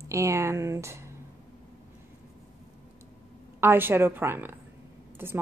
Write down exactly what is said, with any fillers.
and eyeshadow primer.